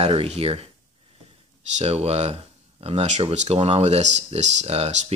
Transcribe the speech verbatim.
battery here. So uh, I'm not sure what's going on with this this uh, speaker.